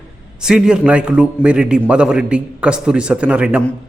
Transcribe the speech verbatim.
senior నాయకులు మేరెడ్డి మాధవరెడ్డి, కస్తూరి సత్యనారాయణం,